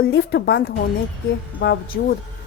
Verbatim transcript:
lift बंद होने के बावजूद